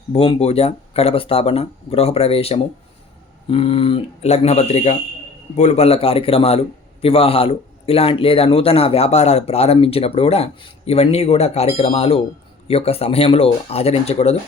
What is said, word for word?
భూమి పూజ, కడప స్థాపన, గృహప్రవేశము, లగ్నపత్రిక, పూలు పళ్ళ కార్యక్రమాలు, వివాహాలు ఇలాంటి లేదా నూతన వ్యాపారాలు ప్రారంభించినప్పుడు కూడా ఇవన్నీ కూడా కార్యక్రమాలు ఈ యొక్క సమయంలో ఆచరించకూడదు.